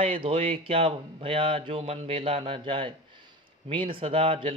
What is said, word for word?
धोए क्या भया जो मन बेला न जाए, मीन सदा जले